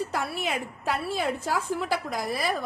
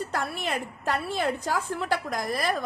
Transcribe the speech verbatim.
தண்ணி அடி தண்ணி அடிச்சா சிமிட்டக்கூடாது.